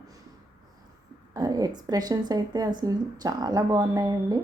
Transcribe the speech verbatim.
Expressions అయితే అసలు చాలా బాగున్నాయండి.